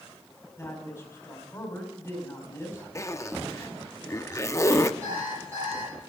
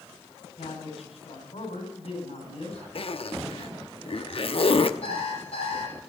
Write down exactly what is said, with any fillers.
That was Herbert did not miss.